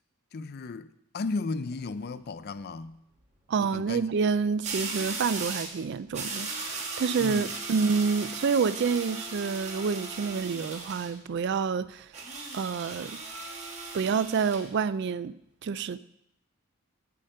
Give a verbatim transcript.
就是安全问题有没有保障啊？我哦，那很担心。边其实贩毒还挺严重的，但是，嗯嗯，所以我建议是，如果你去那边旅游的话，不要，呃，不要在外面就是